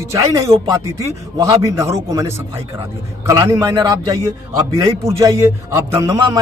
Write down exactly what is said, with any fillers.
सिंचाई नहीं हो पाती थी, वहां भी नहरों को मैंने सफाई करा दी। कलानी माइनर आप जाइए, आप बिरईपुर जाइए, आप दमदमा